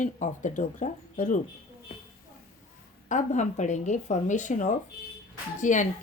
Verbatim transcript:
Of the Dogra root. अब हम पढ़ेंगे फॉर्मेशन ऑफ जे एंड